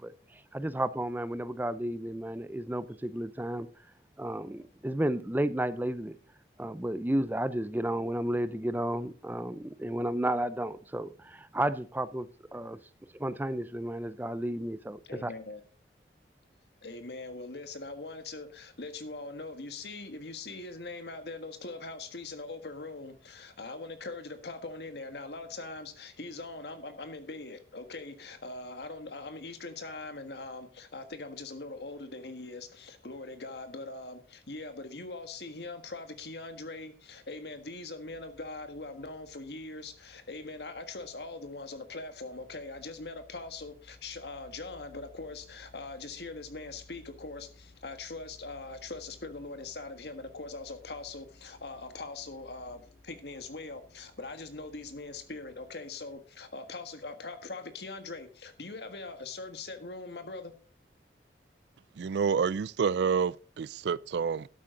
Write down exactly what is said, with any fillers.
But I just hop on, man, whenever God leads me, man. It's no particular time. Um, it's been late night lately, uh, but usually I just get on when I'm led to get on, um, and when I'm not, I don't. So I just pop up uh, spontaneously, man, as God leads me. So that's Amen. how. Amen. Well, listen, I wanted to let you all know, if you see if you see his name out there in those clubhouse streets in the open room, uh, I want to encourage you to pop on in there. Now, a lot of times he's on, I'm, I'm, I'm in bed, okay? Uh, I don't, I'm Eastern time, and um, I think I'm just a little older than he is. Glory to God. But um, yeah, but if you all see him, Prophet Keandre, amen, these are men of God who I've known for years. Amen. I, I trust all the ones on the platform, okay? I just met Apostle uh, John, but of course, uh, just hear this man speak, of course, I trust uh, I trust the Spirit of the Lord inside of him, and of course also Apostle uh, Apostle uh, Pinckney as well. But I just know these men's spirit. Okay, so uh, Apostle uh, Pro Prophet Keandre, do you have a, a certain set room, my brother? You know, I used to have a set time